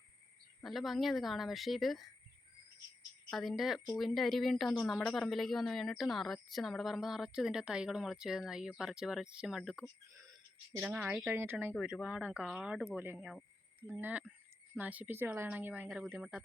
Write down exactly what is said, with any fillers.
നല്ല ഭംഗിയത് കാണാം. പക്ഷേ ഇത് അതിൻ്റെ പൂവിൻ്റെ അരി വീണിട്ടാന്ന് തോന്നുന്നു നമ്മുടെ പറമ്പിലേക്ക് വന്ന് വീണിട്ട് നിറച്ച് നമ്മുടെ പറമ്പ് നിറച്ച് ഇതിൻ്റെ തൈകൾ മുളച്ച് വരുന്നത്. അയ്യോ, പറിച്ച് പറിച്ച് മടുക്കും. ഇതങ്ങ് ആയി കഴിഞ്ഞിട്ടുണ്ടെങ്കിൽ ഒരുപാട് കാട് പോലെ അങ്ങാവും. പിന്നെ നശിപ്പിച്ച് കളയണമെങ്കിൽ ഭയങ്കര ബുദ്ധിമുട്ടാണ്.